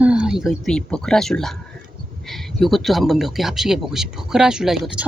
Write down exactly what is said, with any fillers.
아, 이거 또 이뻐. 크라슐라. 이것도 한번 몇 개 합식해 보고 싶어. 크라슐라 이것도